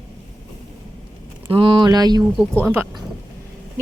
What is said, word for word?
Oh, layu pokok nampak.